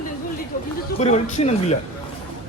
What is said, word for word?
ஒரு சின்ன இல்லை